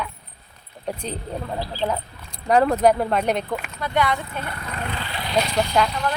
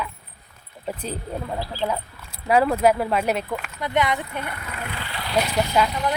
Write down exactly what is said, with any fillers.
ಅಪ್ಪಚ್ಚಿ ಏನು ಮಾಡೋಕ್ಕಾಗಲ್ಲ, ನಾನು ಮದುವೆ ಆದಮೇಲೆ ಮಾಡಲೇಬೇಕು. ಮದುವೆ ಆಗುತ್ತೆ ನೆಕ್ಸ್ಟ್ ವರ್ಷ.